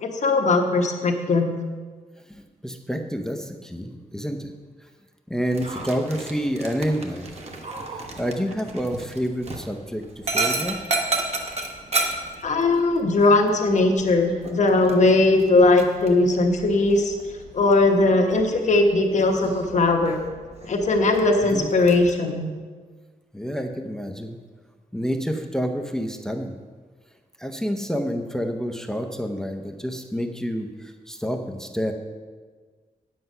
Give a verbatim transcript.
It's all about perspective. Perspective, that's the key, isn't it? And photography and in life. Uh, do you have a favorite subject to photograph? I'm drawn to nature, the way the light plays on trees, or the intricate details of a flower. It's an endless inspiration. Yeah, I can imagine. Nature photography is stunning. I've seen some incredible shots online that just make you stop and stare.